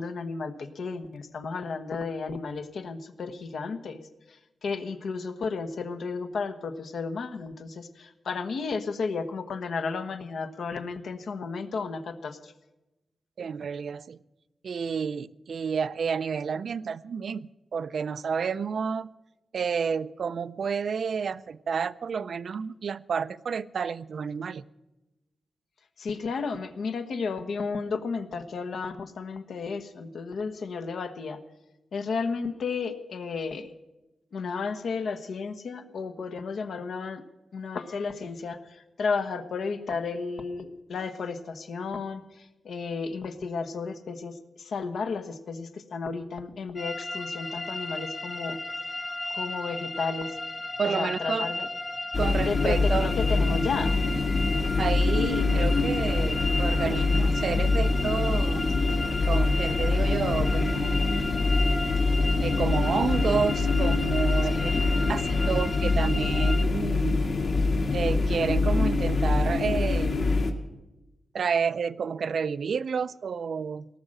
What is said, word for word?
de un animal pequeño, estamos hablando de animales que eran súper gigantes, que incluso podrían ser un riesgo para el propio ser humano. Entonces, para mí eso sería como condenar a la humanidad probablemente en su momento a una catástrofe. En realidad sí. Y, y, a, y a nivel ambiental también, porque no sabemos eh, cómo puede afectar por lo menos las partes forestales y los animales. Sí, claro, mi- mira que yo vi un documental que hablaba justamente de eso, entonces el señor debatía, ¿es realmente eh, un avance de la ciencia o podríamos llamar un avan- un avance de la ciencia trabajar por evitar el- la deforestación, eh, investigar sobre especies, salvar las especies que están ahorita en, en vía de extinción, tanto animales como, como vegetales, o Por lo sea, menos con, tratar de, con de respecto proteger lo que tenemos ya? ahí, creo que organismos, seres de estos, con, ¿qué te digo yo? Como, eh, como hongos, como Sí. ácidos que también eh, quieren como intentar eh, traer, eh, como que revivirlos o